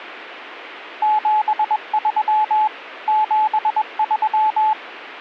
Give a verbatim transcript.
(no speech)